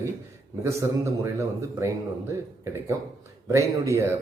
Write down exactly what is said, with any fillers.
மிக சிறந்த முறையில் வந்து பிரெயின் வந்து கிடைக்கும். பிரெயினுடைய